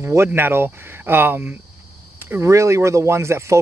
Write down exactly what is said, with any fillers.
wood nettle um, really were the ones that focused